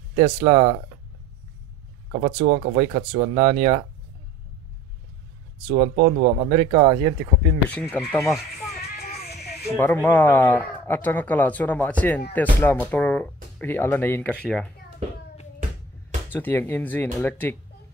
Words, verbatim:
Tesla kavachuang kawai khachuan nania chuan ponuam America hian ti khopin mishing kantama Burma atanga kala chuna ma chen Tesla motor hi ala nein ka hria chutiang engine electric